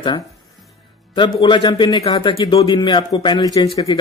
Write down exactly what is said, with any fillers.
था, तब ओला चैंपियन ने कहा था कि दो दिन में आपको पैनल चेंज करके